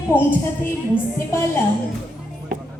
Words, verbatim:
পৌঁছাতেই বুঝতে পারলাম